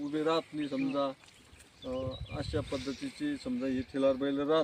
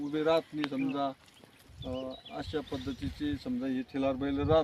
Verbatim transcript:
उभे राहत नाही समजा, अशा पद्धतीची समजा ही खिलार बैल राहत